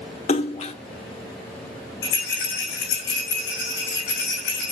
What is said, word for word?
(no speech)